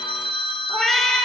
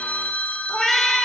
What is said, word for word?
(no speech)